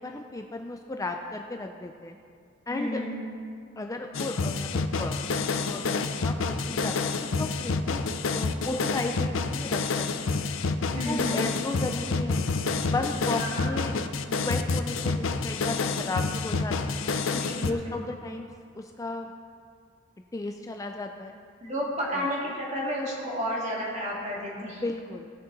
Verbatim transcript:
बार हम पेपर में उसको रैप करके रख देते हैं एंड अगर वो अ, मतलब अ, थोड़ा पक भी जाता है तो उसको फ्रिज में अ, ओटी आई में रख सकते हैं। तो एयरफ्लो ज़रूरी है। बंद बॉक्स में वेट होने से जैसे कई बार वो खराब भी हो जाता है। मोस्ट ऑफ द टाइम्स उसका टेस्ट चला जाता है। लोग तो पकाने के चक्कर में उसको और ज़्यादा खराब कर देते हैं। बिल्कुल।